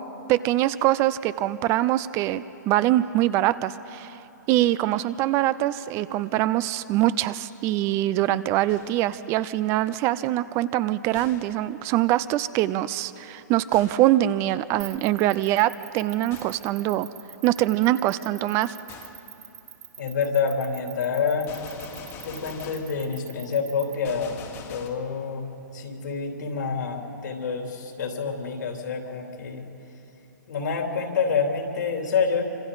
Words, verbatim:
pequeñas cosas que compramos que valen muy baratas. Y como son tan baratas, eh, compramos muchas y durante varios días. Y al final se hace una cuenta muy grande. Son, son gastos que nos, nos confunden y al, al, en realidad terminan costando, nos terminan costando más. Es verdad, Vanieta, te cuento de mi experiencia propia. Yo sí fui víctima de los gastos hormiga, o sea, como que no me da cuenta realmente, o sea, yo